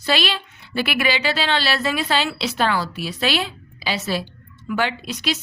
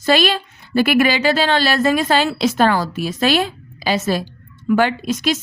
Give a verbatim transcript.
सही है। देखिए ग्रेटर देन और लेस देन की साइन इस तरह होती है, सही है, ऐसे, बट इसकी